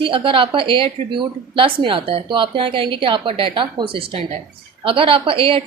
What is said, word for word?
अगर आपका ए attribute plus में आता है तो आप यहाँ कहेंगे कि आपका डाटा कंसिस्टेंट है। अगर आपका ए